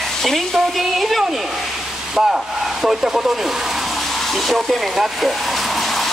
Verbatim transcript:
自民党議員以上に、まあ、そういったことに一生懸命になって、